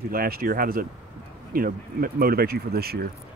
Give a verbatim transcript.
Last year, how does it, you know, motivate you for this year?